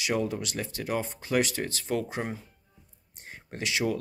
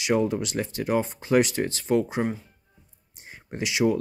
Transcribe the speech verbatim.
shoulder was lifted off close to its fulcrum with a short